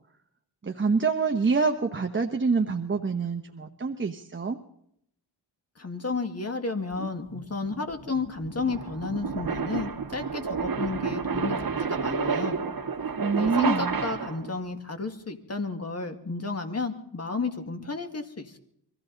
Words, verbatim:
내 감정을 이해하고 받아들이는 방법에는 좀 어떤 게 있어? 감정을 이해하려면 우선 하루 중 감정이 변하는 순간을 짧게 적어보는 게 도움이 될 때가 많아요. 내 음. 생각과 감정이 다를 수 있다는 걸 인정하면 마음이 조금 편해질 수 있어요.